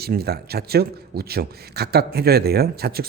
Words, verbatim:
입니다. 좌측, 우측 각각 해줘야 돼요. 좌측